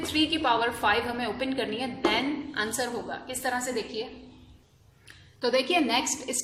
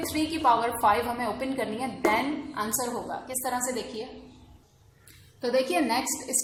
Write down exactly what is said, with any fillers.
Three की power five हमें open करनी है, देन आंसर होगा। किस तरह से देखिए, तो देखिए नेक्स्ट